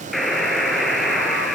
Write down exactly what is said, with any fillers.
(no speech)